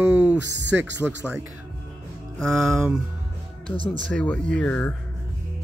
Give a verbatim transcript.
oh six looks like. Um, doesn't say what year.